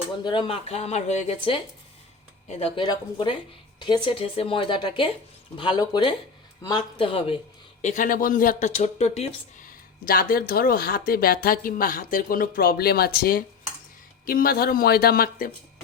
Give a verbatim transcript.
বন্ধুরা মাখা আমার হয়ে গেছে। এই দেখো এরকম করে ঠেসে ঠেসে ময়দাটাকে ভালো করে মাখতে হবে। এখানে বন্ধু একটা ছোট্ট টিপস, যাদের ধরো হাতে ব্যথা কিংবা হাতের কোনো প্রবলেম আছে কিংবা ধরো ময়দা মাখতে